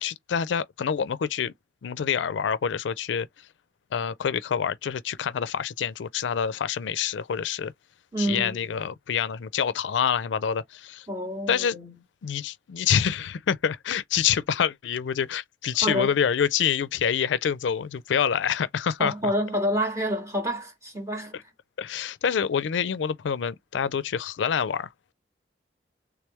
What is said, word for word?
去大家可能我们会去蒙特利尔玩，或者说去呃魁北克玩，就是去看它的法式建筑，吃它的法式美食，或者是体验那个不一样的什么教堂啊，乱七八糟的。哦。但是你你去你去巴黎不就比去蒙特利尔又近又便宜还正宗，就不要来。好好的好的拉黑了，好吧，行吧。但是我觉得那些英国的朋友们，大家都去荷兰玩，